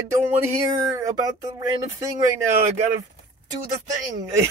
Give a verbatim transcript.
I don't want to hear about the random thing right now. I gotta do the thing.